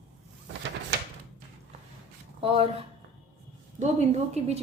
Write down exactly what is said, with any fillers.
और दो बिंदुओं के बीच